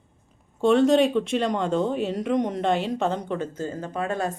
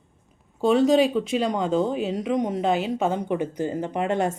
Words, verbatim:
கொல்துறை குற்றிலமாதோ என்றும் உண்டாயின் பதம் கொடுத்து. இந்த பாடலாசிரியர்